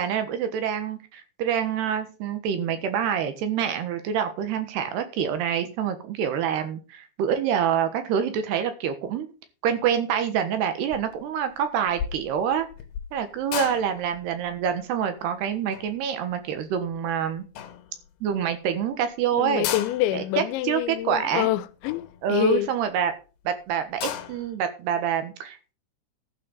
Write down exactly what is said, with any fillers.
À, nên là bữa giờ tôi đang tôi đang, ơ, s tìm mấy cái bài ở trên mạng rồi tôi đọc, tôi tham khảo các kiểu này, xong rồi cũng, kiểu, làm bữa giờ các thứ thì tôi thấy là, kiểu, cũng quen quen tay dần á bà. Ý là nó cũng, ơ, có vài kiểu á, thế là cứ, ơ, làm làm dần, làm dần xong rồi có cái mấy cái mẹo mà, kiểu, dùng, ờ, dùng máy tính Casio Dùng máy ấy, tính để để check bấm nhanh trước kết nhanh, đúng không? quả. Ờ, Ừ, ê, xong rồi bà bà bà bà ép bà bà bà